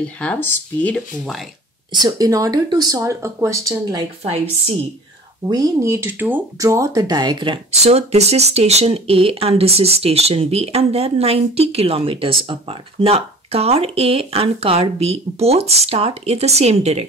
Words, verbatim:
will have speed y. So in order to solve a question like five C, we need to draw the diagram. So this is station A and this is station B, and they're ninety kilometers apart. Now car A and car B both start in the same direction.